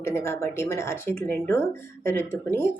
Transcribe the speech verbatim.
ఉంటుంది కాబట్టి మన అరచేతులు రెండు రుద్దుకుని